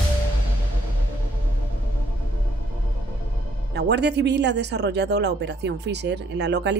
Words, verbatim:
La Guardia Civil ha desarrollado la Operación Fisher en la localidad